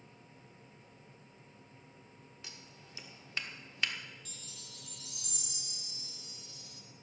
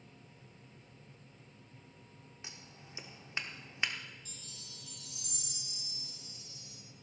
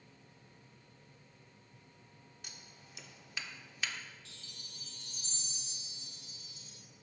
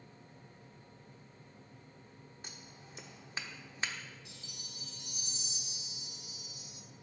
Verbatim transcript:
(no speech)